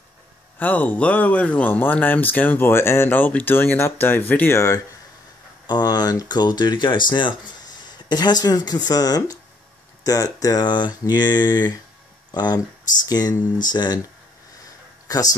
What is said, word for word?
Hello everyone, my name's Gameboy and I'll be doing an update video on Call of Duty Ghosts. Now, it has been confirmed that there are new um, skins and custom